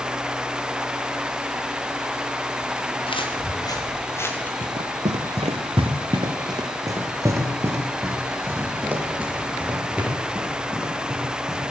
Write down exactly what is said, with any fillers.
(no speech)